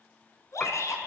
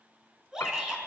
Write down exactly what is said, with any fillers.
(no speech)